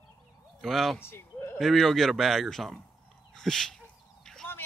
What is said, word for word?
Well, maybe go get a bag or something.